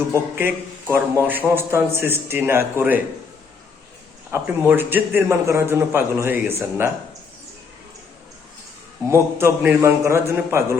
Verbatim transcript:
যুবককে কর্মসংস্থান সৃষ্টি না করে আপনি মসজিদ নির্মাণ করার জন্য পাগল হয়ে গেছেন না, মক্তব নির্মাণ করার জন্য পাগল